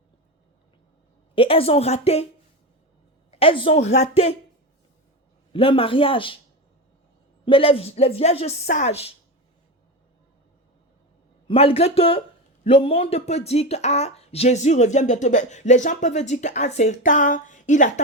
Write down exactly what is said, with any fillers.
Et elles ont raté. Elles ont raté leur mariage. Mais les, les vierges sages, malgré que le monde peut dire que ah, Jésus revient bientôt, les gens peuvent dire que ah, c'est tard, il attend